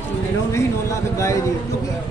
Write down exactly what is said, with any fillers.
नहीं नौ लाख गाय दी क्योंकि